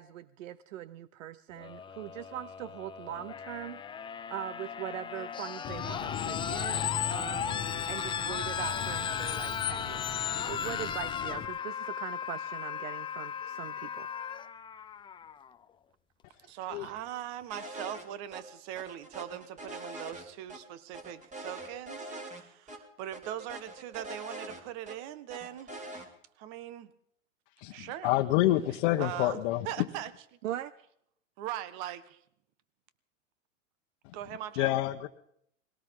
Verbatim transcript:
would give to a new person who just wants to hold long term uh, with whatever funds they want to put in um, and just wait it out for another like ten years? What advice do you have? Because this is the kind of question I'm getting from some people. So I myself wouldn't necessarily tell them to put it in those two specific tokens. But if those are the two that they wanted to put it in, then, I mean, sure. I agree with the second uh, part, though. What? Right, like, go ahead, Macho. Yeah, I agree.